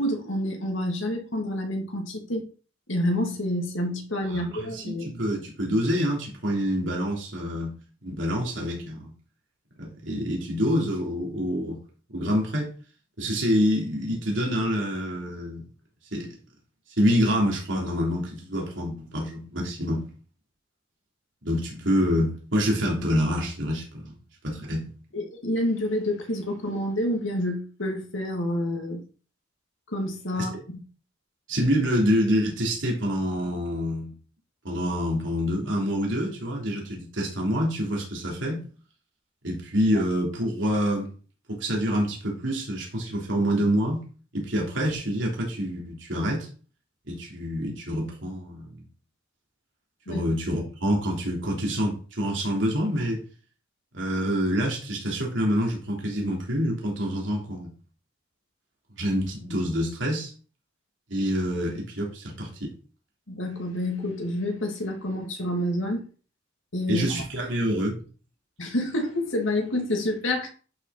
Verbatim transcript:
poudre, on est on va jamais prendre la même quantité et vraiment c'est c'est un petit peu aléatoire, Ouais, si, tu c'est peux, tu peux doser, hein. Tu prends une, une balance, euh, une balance avec un, euh, et, et tu doses au, au- au gramme près. Parce que c'est, il te donne, hein, le- c'est, c'est huit grammes, je crois, normalement, que tu dois prendre par jour, maximum. Donc tu peux, euh, moi je le fais un peu à l'arrache, c'est vrai, je suis pas, je suis pas très. et il y a une durée de prise recommandée ou bien je peux le faire, heu, comme ça? C'est mieux de, de- de le tester pendant, pendant, un, pendant deux- un mois ou deux, tu vois. Déjà, tu testes un mois, tu vois ce que ça fait. Et puis, euh, pour, euh, pour que ça dure un petit peu plus, je pense qu'il faut faire au moins deux mois. Et puis après, je te dis, après, tu, tu arrêtes et tu, et tu reprends, euh, tu, re- tu reprends quand tu, quand tu sens, tu en sens le besoin. Mais euh, là, je, je t'assure que là, maintenant, je prends quasiment plus. Je prends de temps en temps quand, quand j'ai une petite dose de stress. Et, euh, et puis hop, c'est reparti. D'accord, ben écoute, je vais passer la commande sur Amazon Et et je suis calme et heureux. c'est bah écoute, c'est super.